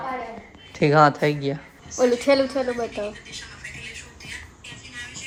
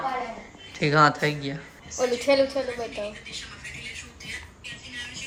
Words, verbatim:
ઠીક, હા થઈ ગયા. ઓલું છેલ્લું છેલ્લું બતાવો.